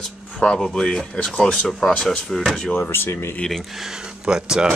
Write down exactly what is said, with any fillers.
It's probably as close to a processed food as you'll ever see me eating, but uh,